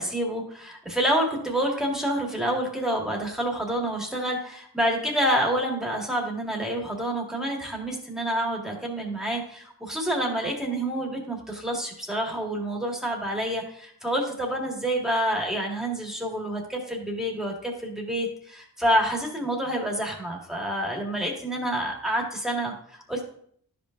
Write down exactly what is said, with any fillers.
أسيبه. في الأول كنت باقول كام شهر في الأول كده وأبقى أدخّله حضانة وأشتغل، بعد كده أولًا بقى صعب إن أنا ألاقي له حضانة، وكمان اتحمست إن أنا أقعد أكمّل معاه، وخصوصًا لمّا لقيت إن هموم البيت ما بتخلصش بصراحة والموضوع صعب عليَّ، فقُلت طَب أنا إزاي بقى يعني هانزل شغل وهاتكفّل ببيبي وهاتكفّل ببيت، فحسيت الموضوع هيبقى زحمة، فلمّا لقيت إن أنا قعدت سَنة قُلت